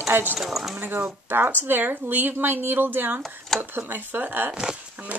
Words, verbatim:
edge though. I'm going to go about to there, leave my needle down, but put my foot up. I'm going